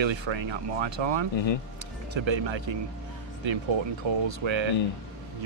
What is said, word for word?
Really freeing up my time mm-hmm. to be making the important calls where mm.